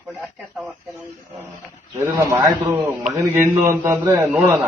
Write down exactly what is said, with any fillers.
ಸರಿ, ನಮ್ಮ ಆಯ್ತು ಮಗನಿಗೆ ಹೆಣ್ಣು ಅಂತ ಅಂದ್ರೆ ನೋಡೋಣ.